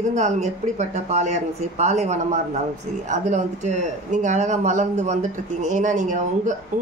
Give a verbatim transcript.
இருந்தாலும் எப்படிப்பட்ட பாலையாக இருந்தாலும் சரி, பாலைவனமாக இருந்தாலும் சரி, அதில் வந்துட்டு நீங்கள் அழகாக மலர்ந்து வந்துட்டுருக்கீங்க. ஏன்னா நீங்கள் உங்கள்